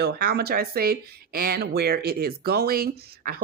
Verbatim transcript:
how much I saved and where it is going. I hope